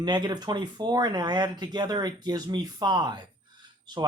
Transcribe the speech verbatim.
negative twenty-four, and I add it together, it gives me five. So